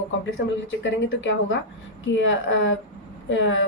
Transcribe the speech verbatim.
complex number check करेंगे तो क्या होगा कि